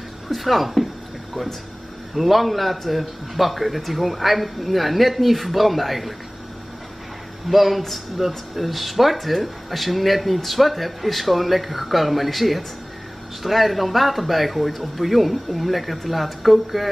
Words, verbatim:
Goed verhaal. Even kort. Lang laten bakken. Dat hij gewoon, hij moet nou, net niet verbranden eigenlijk. Want dat uh, zwarte, als je net niet zwart hebt, is gewoon lekker gekarameliseerd. Zodra je er dan water bij gooit of bouillon om hem lekker te laten koken